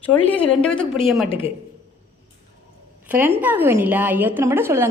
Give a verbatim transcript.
சொல்லி ரெண்டு பேத்துக்கு புரிய மாட்டேக்கு ஃப்ரெண்டாக வேணிலா எத்தனை மட்டும் சொல்லுதாங்க